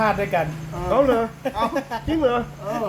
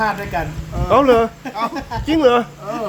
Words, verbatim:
พลาดด้วยกันเอาเลยเอาจริงเหรอ